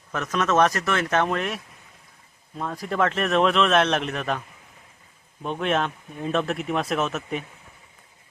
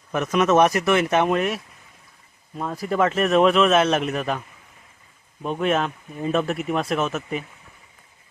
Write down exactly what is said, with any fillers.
फरसाणाचा वास येतोय, त्यामुळे मासे त्या बाटल्या जवळजवळ जायला लागलीत. आता बघूया एंड ऑफ द किती मासे गावतात ते.